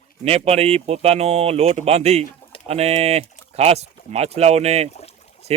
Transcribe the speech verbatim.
ને પણ એ પોતાનો લોટ બાંધી અને ખાસ માછલાઓને